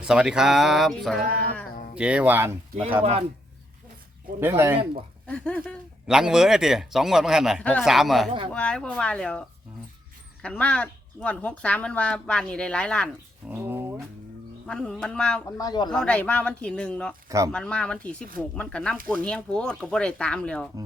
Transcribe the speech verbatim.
สวัสดีครับเจวานนะครับเป็นไรหลังเวอร์ได้ทีสองงวดมั้งคันน่ะหกสามอ่ะวายเพราะว่าแล้วขันมางวดหกสามมันว่าบ้านนี้ได้หลายล้านมันมันมาเขาได้มาวันที่หนึ่งเนาะมันมาวันที่สิบหกมันก็น้ำกุ่นแห้งโพดก็บ่ได้ตามแล้ว